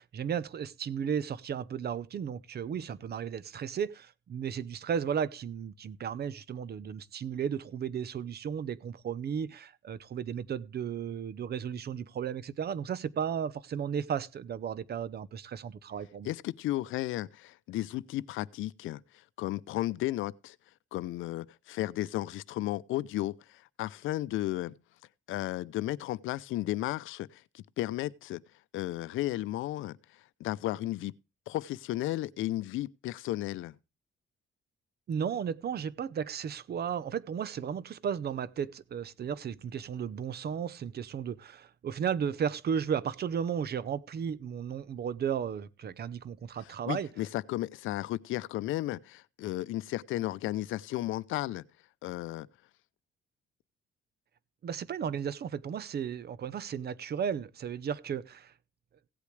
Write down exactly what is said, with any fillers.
J'aime bien être stimulé, sortir un peu de la routine, donc heu, oui, ça peut m'arriver d'être stressé, mais c'est du stress, voilà, qui me qui me permet justement de de me stimuler, de trouver des solutions, des compromis, heu, trouver des méthodes de de résolution du problème et cetera. Donc ça, c'est pas forcément néfaste d'avoir des périodes un peu stressantes au travail pour moi. Est-ce que tu aurais, heu, des outils pratiques, comme prendre des notes, comme, heu, faire des enregistrements audio, afin de, heu, de mettre en place une démarche qui te permette, heu, réellement, heu, d'avoir une vie professionnelle et une vie personnelle? Non, honnêtement, j'ai pas d'accessoires. En fait, pour moi, c'est vraiment tout se passe dans ma tête. Heu, c'est-à-dire, c'est qu'une question de bon sens, c'est une question de au final, de faire ce que je veux. À partir du moment où j'ai rempli mon nombre d'heures, heu, que qu'indique mon contrat de Oui, travail, mais ça commet ça requiert quand même, heu, une certaine organisation mentale, heu bah, c'est pas une organisation, en fait. Pour moi, c'est encore une fois, c'est naturel. Ça veut dire que